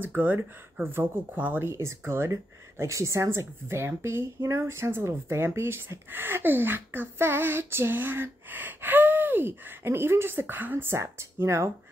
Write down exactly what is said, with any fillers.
good. Her vocal quality is good. Like, she sounds like vampy, you know? She sounds a little vampy. She's like, like a virgin. Hey! And even just the concept, you know?